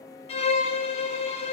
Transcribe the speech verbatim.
(no speech)